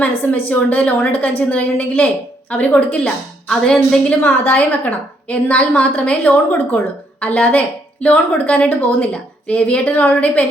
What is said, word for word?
മനസ്സും വെച്ചുകൊണ്ട് ലോൺ എടുക്കാൻ ചെന്ന് കഴിഞ്ഞിട്ടുണ്ടെങ്കിലേ അവർ കൊടുക്കില്ല. അതിനെന്തെങ്കിലും ആദായം വെക്കണം, എന്നാൽ മാത്രമേ ലോൺ കൊടുക്കുള്ളൂ. അല്ലാതെ ലോൺ കൊടുക്കാനായിട്ട് പോകുന്നില്ല. രവിയേട്ടൻ ഓൾറെഡി